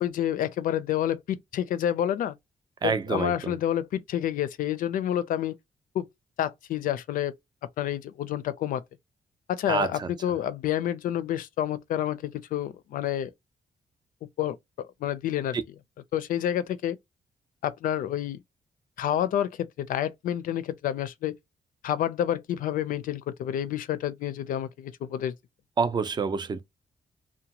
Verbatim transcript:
ওই যে একেবারে দেওয়ালে পিঠ ঠেকে যায় বলে না? তো একদম, আমার একদম। আসলে দেওয়ালে পিঠ ঠেকে গিয়েছে। এজন্যই মূলত আমি খুব চাচ্ছি যে আসলে আপনার এই যে ওজনটা কমাতে। আচ্ছা আচ্ছা, আপনি তো আচ্ছা। আ ব্যায়ামের জন্য বেশ চমৎকার আমাকে কিছু মানে উপ অ মানে দিলেন জি। আরকি। তো সেই জায়গা থেকে আপনার ওই খাওয়া-দাওয়ার ক্ষেত্রে ডায়েট মেইনটেইন এর ক্ষেত্রে আমি আসলে খাবার-দাবার কিভাবে মেইনটেইন করতে পারি? এই বিষয়টা নিয়ে যদি আমাকে কিছু উপদেশ দিতেন। অবশ্যই, অবশ্যই।